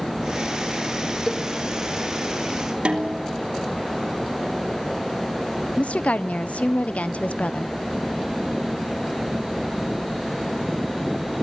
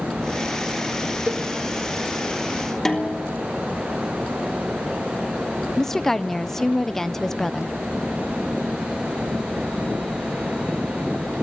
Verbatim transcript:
Mister Gardiner soon wrote again to his brother.